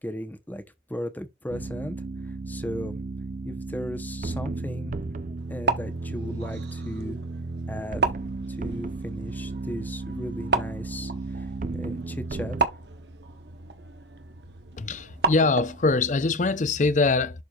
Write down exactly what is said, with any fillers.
getting like birthday present. So if there's something uh, that you would like to add to finish this really nice uh, chit chat. Yeah, of course. I just wanted to say that